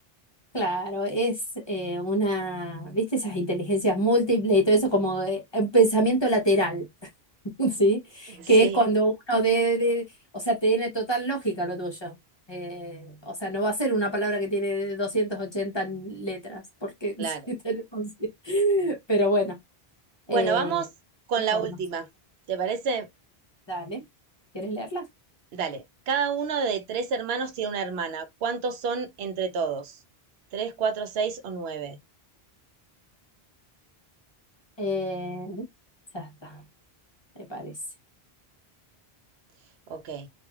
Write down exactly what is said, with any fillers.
Claro, es eh, una, ¿viste esas inteligencias múltiples y todo eso como eh, un pensamiento lateral, ¿sí? Que es Sí, cuando uno de, de- o sea, tiene total lógica lo tuyo. Eh, o sea, no va a ser una palabra que tiene doscientas ochenta letras, porque sí, claro. tenemos- pero bueno, Bueno, eh, vamos con la vamos, última. ¿Te parece? dale, ¿quieres leerla? Dale. Cada uno de tres hermanos tiene una hermana. ¿Cuántos son entre todos? ¿Tres, cuatro, seis o nueve? Eh, ya está, me parece. Ok.